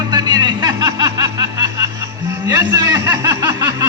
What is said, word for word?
தண்ணீரே இயேசுவே